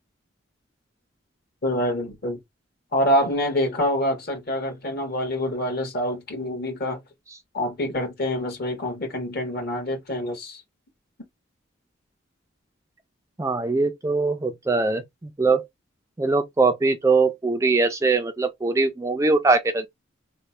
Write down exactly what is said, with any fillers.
बिल्कुल भाई बिल्कुल। और आपने देखा होगा अक्सर क्या करते हैं ना बॉलीवुड वाले, साउथ की मूवी का कॉपी करते हैं, बस वही कॉपी कंटेंट बना देते हैं बस। हाँ, ये तो होता है। मतलब ये लोग कॉपी तो पूरी ऐसे, मतलब पूरी मूवी उठा के रख